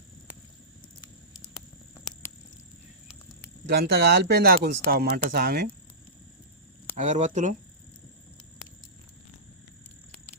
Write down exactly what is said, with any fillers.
గంత కాలిపోయింది దాకా ఉంచుతావు మంట స్వామి అగరబత్తులు.